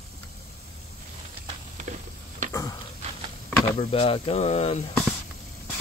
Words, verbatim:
Cover back on.